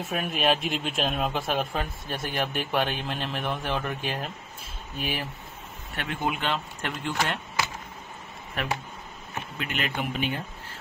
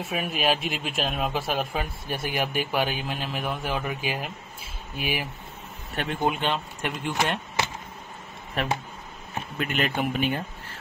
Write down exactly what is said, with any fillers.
Friends, आज जी review channel में आपका स्वागत। फ्रेंड्स, जैसे कि आप देख पा रहे हैं, मैंने अमेज़ॉन से ऑर्डर किया है ये फेविकोल का फेविक्विक है, पीडीलाइट कंपनी का।